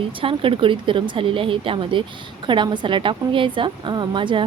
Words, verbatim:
छान कडकडीत गरम झालेले आहे. त्यामध्ये खडा मसाला टाकून घ्यायचा. माझ्या